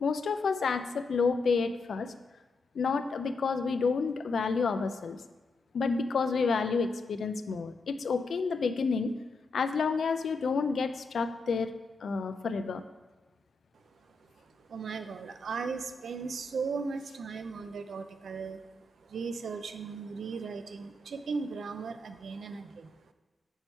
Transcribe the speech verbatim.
Most of us accept low pay at first, not because we don't value ourselves, but because we value experience more. It's okay in the beginning as long as you don't get stuck there uh, forever. Oh my god, I spent so much time on that article, researching, rewriting, checking grammar again and again.